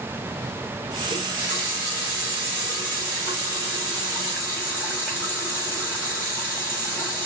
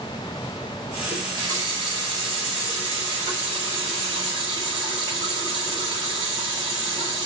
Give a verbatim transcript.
(no speech)